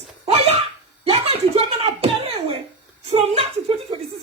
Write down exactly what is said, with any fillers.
Oh yeah, yeah, man, to join me now, away from now to twenty twenty-six.